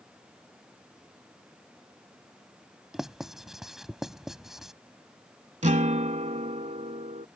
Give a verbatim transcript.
(no speech)